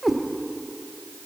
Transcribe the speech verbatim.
(no speech)